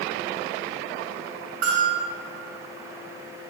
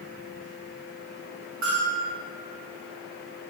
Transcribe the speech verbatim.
(no speech)